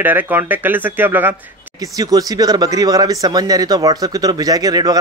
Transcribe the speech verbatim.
Direct contact कर ले सकते हैं आप लोग। किसी को सी भी अगर बकरी वगैरह भी समझ नहीं आ रही तो व्हाट्सएप की तरफ भिजा के रेट वगैरह